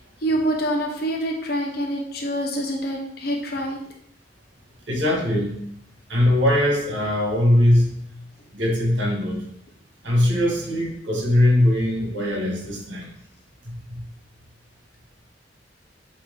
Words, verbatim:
You put on a favorite track and it just doesn't hit hit right. Exactly. And the wires are always getting tangled. I'm seriously considering going wireless this time.